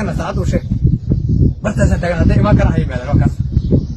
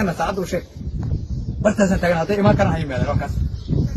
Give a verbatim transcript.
أنا ساعات وشيء بس عشان تجي هذا ما كان هاي ماله كاس